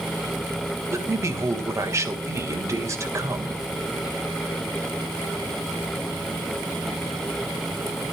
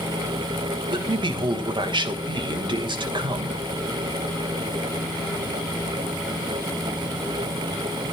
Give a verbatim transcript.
Let me behold what I shall be in days to come.